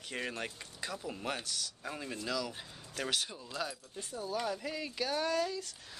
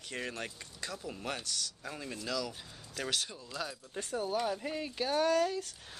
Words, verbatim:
here in like a couple months. I don't even know they were still alive, but they're still alive. Hey guys,